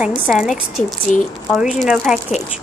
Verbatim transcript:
X N X Type G original package.